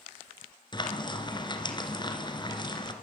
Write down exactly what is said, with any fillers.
(no speech)